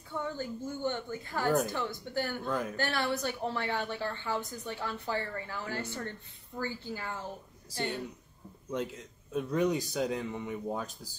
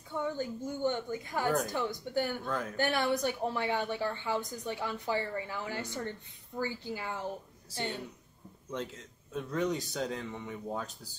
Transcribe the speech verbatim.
car like blew up like hot as right. toast, but then right. then I was like, oh my god, like our house is like on fire right now, and mm. I started freaking out. See, and, like it, it really set in when we watched this